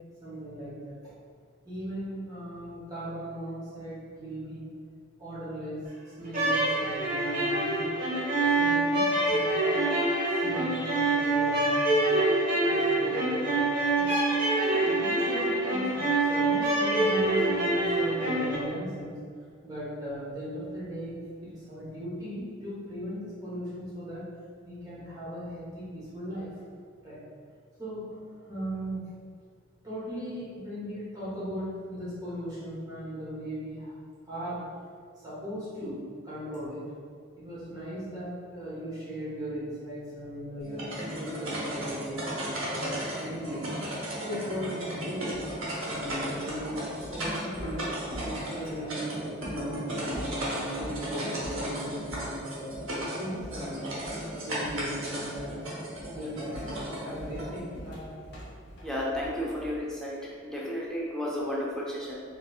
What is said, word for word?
something like that. Even um, carbon monoxide kill the odorless, smellless, and smellless organisms. But uh, at the end of the day, if it's our duty to prevent this pollution so that we can have a healthy, peaceful life, right? So, um, totally, when we talk about this pollution and the way we are supposed to control it, it was nice that uh, you shared your insights and uh, your experiences about uh, sustainability. It was really nice. And I look forward to future conversations with you about this topic. And uh, thank you so much for being uh, here with me. Have a great day. Bye. Yeah, thank you for your insight. Definitely, it was a wonderful session.